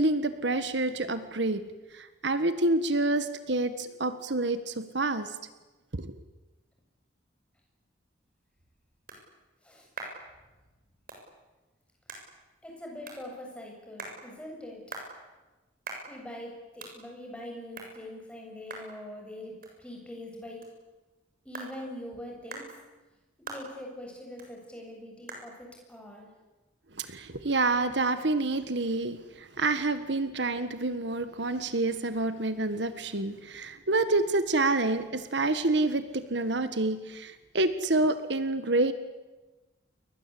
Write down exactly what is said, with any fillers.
feeling the pressure to upgrade. Everything just gets obsolete so fast. It's a bit of a cycle, isn't it? We buy th- we buy new things and then uh, they're replaced by even newer things. It makes you question the sustainability of it all. Yeah, definitely. I have been trying to be more conscious about my consumption, but it's a challenge, especially with technology. It's so ingrained.